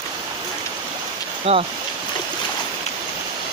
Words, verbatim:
हाँ